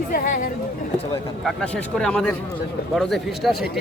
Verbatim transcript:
আচ্ছা ভাই কাকনা শেষ করে আমাদের বড় যে ফিশটা সেটি